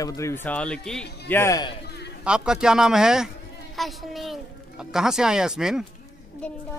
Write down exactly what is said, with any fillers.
विशाल की जय। आपका क्या नाम है? हसनीन। कहाँ से आए यास्मीन?